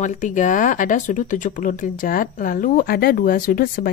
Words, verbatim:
tiga ada sudut tujuh puluh derajat, lalu ada dua sudut sebanyak